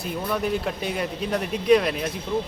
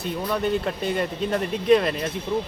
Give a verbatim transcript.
ਸੀ ਉਹਨਾਂ ਦੇ ਵੀ ਕੱਟੇ ਗਏ ਤੇ ਜਿਨ੍ਹਾਂ ਦੇ ਡਿੱਗੇ ਹੋਏ ਨੇ ਅਸੀਂ ਪ੍ਰੂਫ